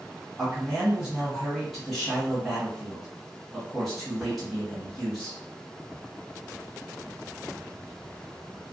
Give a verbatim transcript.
Our command was now hurried to the Shiloh battlefield, of course too late to be of any use.